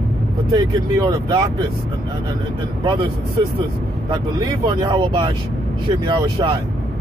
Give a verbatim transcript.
for taking me out of darkness, and, and, and, and brothers and sisters that believe on Yahweh B'Shem Yahweh Shai.